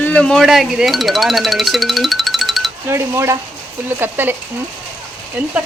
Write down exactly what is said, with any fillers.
Full ಮೋಡ ಆಗಿದೆ. ಯವಾ ನನ್ನ ವೇಷವಿ ನೋಡಿ, ಮೋಡ ಫುಲ್ಲು ಕತ್ತಲೆ. ಹ್ಞೂ ಎಂಥ